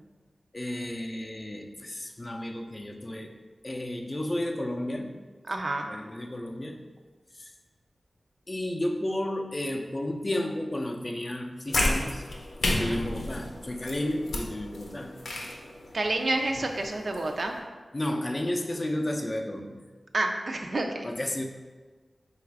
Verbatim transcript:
Eh, pues un amigo que yo tuve. Eh, yo soy de Colombia, Ajá. bueno, soy de Colombia. Y yo por, eh, por un tiempo, cuando tenía seis años, viví en Bogotá. Soy caleño y viví en Bogotá. ¿Caleño es eso que sos de Bogotá? No, caleño es que soy de otra ciudad de Colombia. Ah, ok. Otra ciudad.